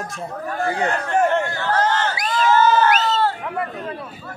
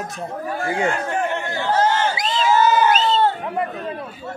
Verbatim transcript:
अच्छा ठीक है।